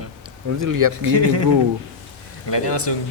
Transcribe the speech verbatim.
Lu tuh lihat gini bro, ngeliatnya langsung